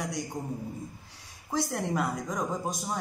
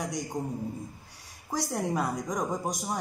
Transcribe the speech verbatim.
dei comuni. Questi animali però poi possono